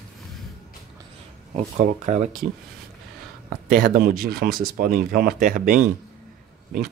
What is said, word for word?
Vou colocar ela aqui. A terra da mudinha, como vocês podem ver, é uma terra bem, bem